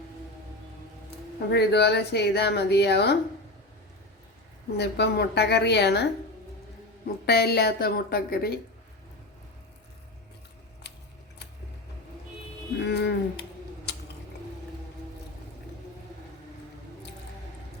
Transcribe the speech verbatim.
അപ്പോൾ ഇതുപോലെ ചെയ്താൽ മതിയാവും. ഇതിപ്പം മുട്ടക്കറിയാണ്, മുട്ടയില്ലാത്ത മുട്ടക്കറി.